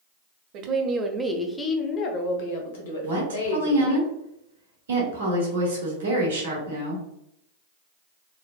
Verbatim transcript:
Between you and me, he never will be able to do it for What, days, will Pollyanna? he? Aunt Polly's voice was very sharp now.